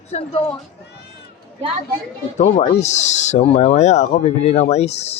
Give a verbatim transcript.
Ito mais. So mamaya ako bibili ng mais.